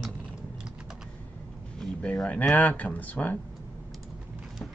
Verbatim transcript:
eBay right now. Come this way.